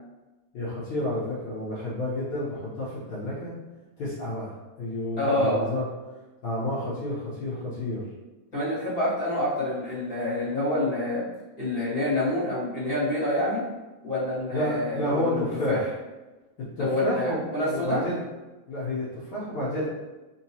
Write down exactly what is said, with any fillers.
هي خطيرة على فكرة، أنا بحبها جدا، بحطها في التلاجة تسقع بقى. اه أيوه، طعمها خطير خطير خطير. طب انت بتحب اكتر انه اكتر ال- ال- اللي هو ال- ال- اللي هي الليمون او اللي هي البيضه يعني، ولا لا لا، ال- هو ولا التفاح. التفاح؟ طب التفاح و- وال- ولا السودا؟ وبعدين، لا هي التفاح وبعدين